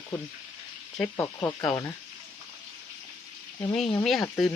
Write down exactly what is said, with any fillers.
คุณใช้ปอกคอเก่านะยังไม่ยังไม่อยากตื่น